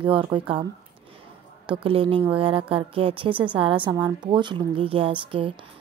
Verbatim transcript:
और कोई काम तो क्लीनिंग वगैरह करके अच्छे से सारा सामान पोंछ लूँगी गैस के